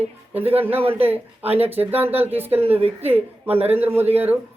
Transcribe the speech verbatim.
ఎందుకంటున్నామంటే ఆయన యొక్క సిద్ధాంతాలు తీసుకెళ్లిన వ్యక్తి మన నరేంద్ర మోదీ గారు.